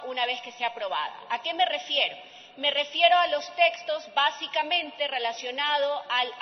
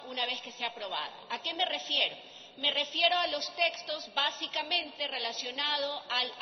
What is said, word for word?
una vez que sea aprobada. ¿A qué me refiero? Me refiero a los textos básicamente relacionados al